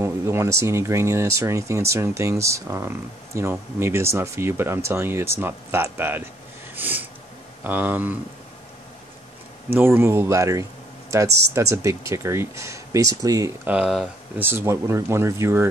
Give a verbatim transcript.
You don't want to see any graininess or anything in certain things. Um, you know, maybe that's not for you, but I'm telling you, it's not that bad. Um, no removable battery. That's that's a big kicker. Basically, uh, this is what one, one reviewer